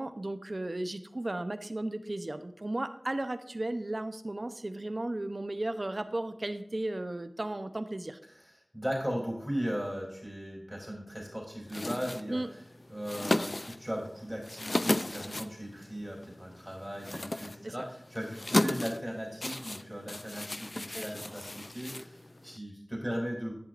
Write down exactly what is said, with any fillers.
Donc heu, j'y trouve un maximum de plaisir. Donc pour moi, à l'heure actuelle, là, en ce moment, c'est vraiment le mon meilleur, heu, rapport qualité, heu, temps temps plaisir. D'accord, donc oui, heu, tu es une personne très sportive de base et heu Mmh. heu, tu tu as beaucoup d'activités, c'est-à-dire que quand tu es pris, heu, peut-être par le travail, ta vie et C'est cetera, ça. tu as dû trouver une alternative, donc heu, l'alternative qui est la course à pied, qui te permet de